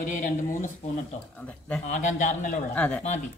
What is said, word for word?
ഒരു രണ്ട് മൂന്ന് സ്പൂൺ ഇട്ടോ. ആകെ അഞ്ചാറിനല്ലോ മതി.